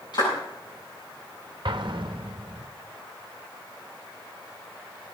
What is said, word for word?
(no speech)